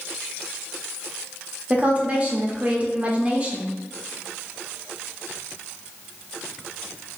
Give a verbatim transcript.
The cultivation of creative imagination.